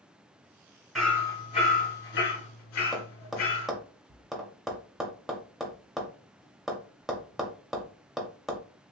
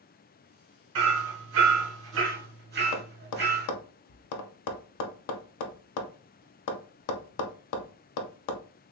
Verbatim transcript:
(no speech)